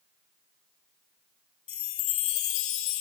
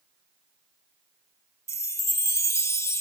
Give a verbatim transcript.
(no speech)